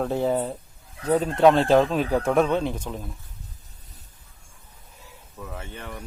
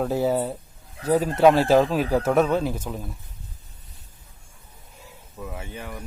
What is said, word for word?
அவருடைய ஜோதி முத்துராமலிங்கத்தேவருக்கும் இருக்கிற தொடர்பு நீங்கள் சொல்லுங்கண்ணே. இப்போ ஐயா வந்து